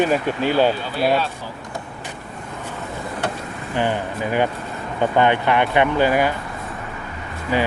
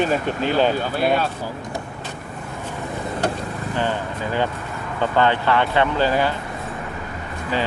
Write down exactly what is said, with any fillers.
ในจุดนี้เลยนะครับอ่าเนี่ยนะครับสไตล์คาร์แคมป์เลยนะฮะ